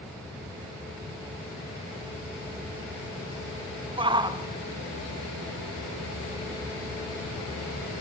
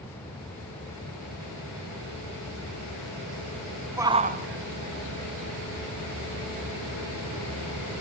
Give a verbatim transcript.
Wow.